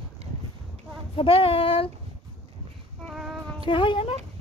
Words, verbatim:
Isabel. Say hi, anak.